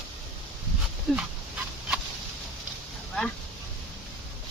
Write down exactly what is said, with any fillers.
Diba?